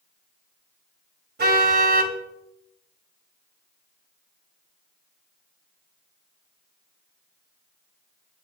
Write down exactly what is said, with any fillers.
(no speech)